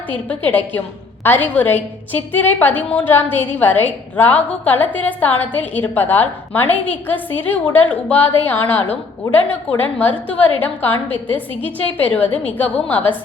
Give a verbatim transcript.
தீர்ப்பு கிடைக்கும். அறிவுரை: சித்திரை பதிமூன்றாம் தேதி வரை ராகு களத்திர ஸ்தானத்தில் இருப்பதால் மனைவிக்கு சிறு உடல் உபாதை ஆனாலும் உடனுக்குடன் மருத்துவரிடம் காண்பித்து சிகிச்சை பெறுவது மிகவும் அவசியம்.